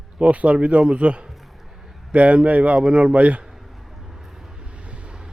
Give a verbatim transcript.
Dostlar videomuzu beğenmeyi ve abone olmayı